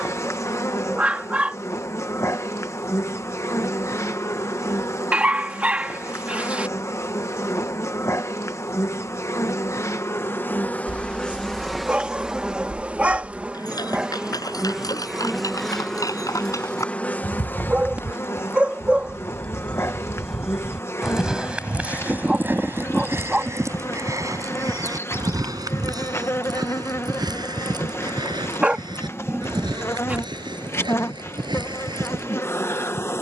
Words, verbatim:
(no speech)